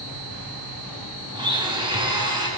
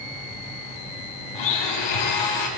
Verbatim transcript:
(no speech)